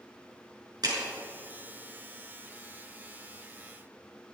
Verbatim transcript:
(no speech)